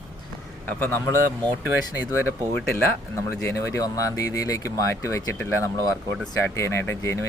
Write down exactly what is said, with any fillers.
അപ്പോൾ നമ്മൾ മോട്ടിവേഷൻ ഇതുവരെ പോയിട്ടില്ല. നമ്മൾ ജനുവരി ഒന്നാം തീയതിയിലേക്ക് മാറ്റി വെച്ചിട്ടില്ല നമ്മൾ വർക്കൗട്ട് സ്റ്റാർട്ട് ചെയ്യാനായിട്ട്. ജനുവരി